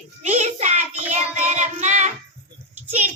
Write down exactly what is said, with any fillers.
నీ సాటి ఎవరమ్మా